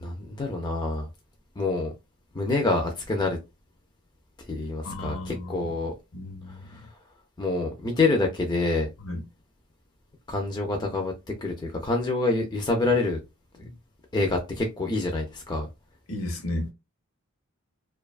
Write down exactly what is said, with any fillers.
なんだろうな、もう胸が熱くなるって言いますか、あ結構うんもう見てるだけではい感情が高まってくるというか、感情がゆ揺さぶられる映画って結構いいじゃないですか。いいですね。